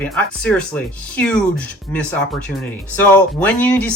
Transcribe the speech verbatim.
I, seriously, huge missed opportunity. So when you decide